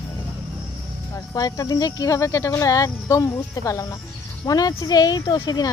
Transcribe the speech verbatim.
আর কয়েকটা দিন যে কীভাবে কেটে গেলো একদম বুঝতে পারলাম না। মনে হচ্ছে যে এই তো সেদিন